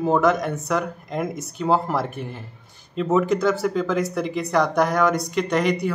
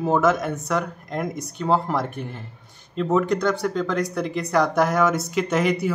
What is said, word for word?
Model answer and scheme of marking है। ये board की तरफ से पेपर इस तरीके से आता है और इसके तहत ही